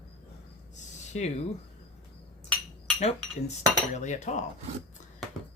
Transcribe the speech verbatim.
two. Nope, didn't stick really at all.